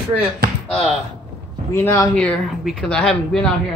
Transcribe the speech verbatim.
trip uh being out here because I haven't been out here